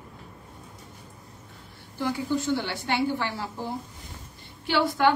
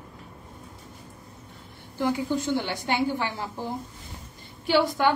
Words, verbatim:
তোমাকে খুব সুন্দর লাগছে। থ্যাংক ইউ ফাইমা আপু। কি অবস্থা?